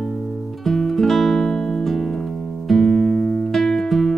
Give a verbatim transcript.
(no speech)